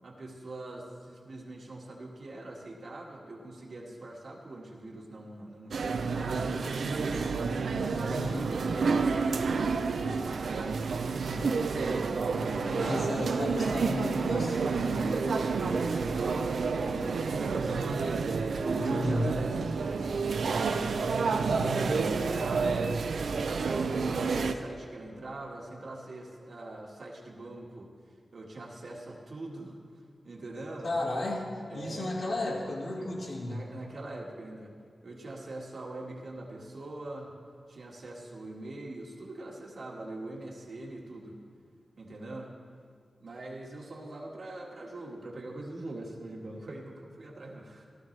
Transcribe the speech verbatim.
a pessoa simplesmente não sabia o que era, aceitava, eu conseguia disfarçar para o antivírus não... não... Site de banco, eu tinha acesso a tudo, entendeu? Caralho, isso naquela época, no Orkut ainda. Na, naquela época ainda. Eu tinha acesso à webcam da pessoa, tinha acesso a e-mails, tudo que ela acessava, o M S N e tudo, entendeu? Mas eu só usava pra, pra jogo, pra pegar coisa do jogo, essa de banco aí nunca fui atrás.